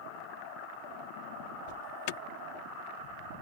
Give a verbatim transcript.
(no speech)